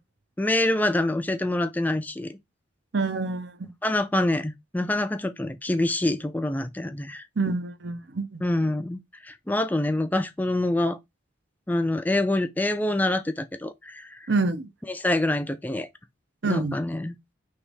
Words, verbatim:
メールはダメ、教えてもらってないし。うーん。なかなかね、なかなかちょっとね、厳しいところなんだよね。うん。うん。まあ、あとね、昔子供が、あの、英語、英語を習ってたけど、うん。にさいぐらいの時に、なんかうん。ね、